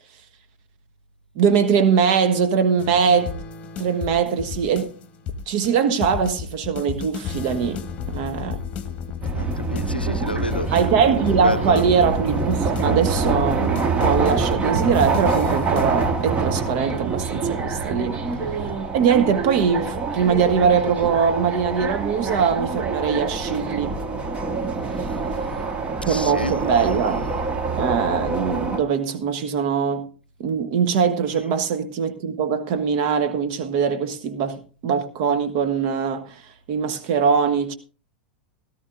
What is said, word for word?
due metri e mezzo, tre metri, tre metri, sì, e ci si lanciava e si facevano i tuffi da lì. Eh, Sì, sì, sì, lo vedo. Ai tempi l'acqua lì era pulitissima, adesso ho lasciato cosire, però comunque ancora è trasparente, abbastanza cristallina. E niente, poi prima di arrivare proprio a Marina di Ragusa mi fermerei a Scilly, che è Sì. molto bella, eh, dove insomma ci sono in centro, cioè basta che ti metti un poco a camminare, cominci a vedere questi bal- balconi con eh, i mascheroni.